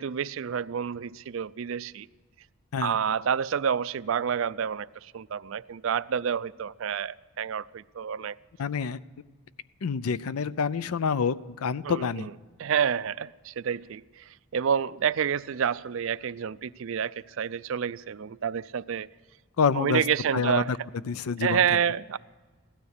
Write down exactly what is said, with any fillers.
কিন্তু বেশিরভাগ বন্ধুই ছিল বিদেশী। আ হ্যাঁ। তাদের সাথে অবশ্যই বাংলা গান তেমন একটা শুনতাম না। কিন্তু আড্ডা দেওয়া হইতো। হ্যাঁ, হ্যাং আউট হইতো অনেক। মানে যেখানের গানই শোনা হোক, গান তো হুম, গানই। হুম। হ্যাঁ, হ্যাঁ, সেটাই ঠিক। এবং দেখা গেছে যে আসলে একেকজন পৃথিবীর একেক সাইডে চলে গেছে এবং তাদের সাথে কমিউনিকেশন কর্মব্যস্ততায় টা আলাদা হ্যাঁ, করে দিচ্ছে জীবন হ্যাঁ, থেকে। আ